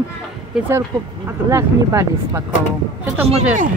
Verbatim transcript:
Piecórku blach nie bardziej smakował. Czy to może